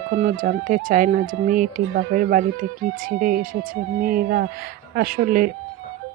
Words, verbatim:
কখনো জানতে চায় না যে মেয়েটি বাপের বাড়িতে কি ছেড়ে এসেছে। মেয়েরা আসলে